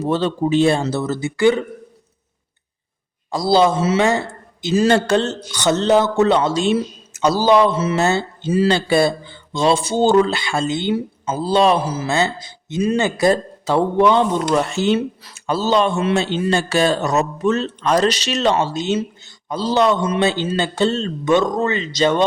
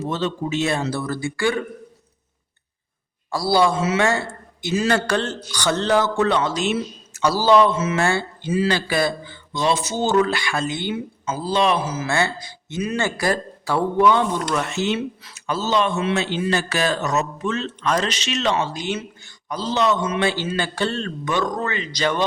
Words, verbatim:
ஓதக்கூடிய அந்த ஒரு திக்ர், அல்லாஹும்ம இன்னக்கல் ஹல்லாக்குல் அலீம், அல்லாஹும்ம இன்னக்க கஃபூருல் ஹலீம், அல்லாஹும்ம இன்னக்க தவ்வாபுர் ரஹீம், அல்லாஹும்ம இன்னக்க ரப்புல் அர்ஷில் அலீம், அல்லாஹும்ம இன்னக்கல் பர்ருல் ஜவா